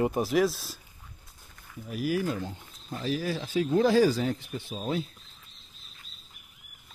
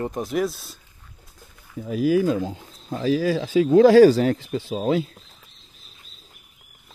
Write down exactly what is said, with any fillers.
outras vezes. E aí, meu irmão, aí segura a resenha com esse pessoal, hein?